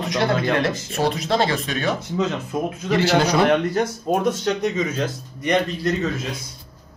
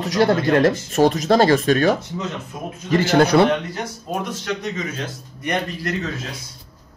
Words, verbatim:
Soğutucuya da bir girelim. Yanlış. Soğutucuda ne gösteriyor? Şimdi hocam soğutucuda bir birazdan ayarlayacağız. Orada sıcaklığı göreceğiz. Diğer bilgileri göreceğiz.